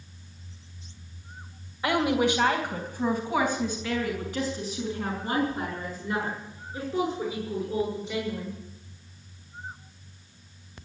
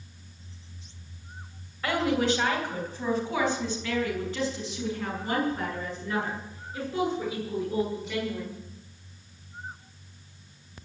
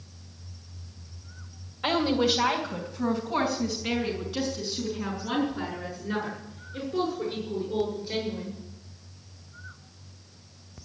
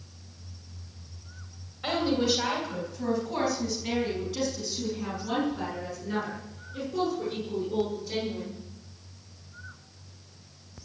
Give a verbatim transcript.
I only wish I could, for of course Miss Barry would just as soon have one platter as another, if both were equally old and genuine.